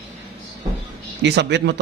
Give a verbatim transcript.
Isabit mo to.